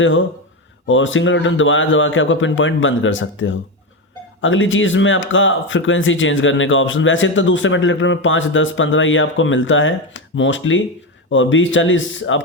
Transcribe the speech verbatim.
हो और single button दोबारा दबा के आपका पिन पॉइंट बंद कर सकते हो। अगली चीज़ में आपका फ्रिक्वेंसी चेंज करने का ऑप्शन। वैसे तो दूसरे मेटल डिटेक्टर में पाँच, दस, पंद्रह ये आपको मिलता है मोस्टली, और बीस चालीस आप